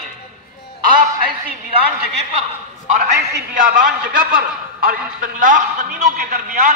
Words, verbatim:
आप ऐसी वीरान जगह पर और ऐसी बियाबान जगह पर और इन संगलाख जमीनों के दरमियान